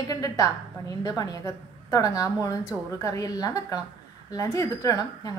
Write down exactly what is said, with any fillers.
പണിയുണ്ട് കേട്ടാ പണിയുണ്ട് പണിയൊക്കെ തുടങ്ങാൻ പോകണം ചോറ് കറി എല്ലാം വെക്കണം എല്ലാം ചെയ്തിട്ട് വേണം ഞങ്ങൾ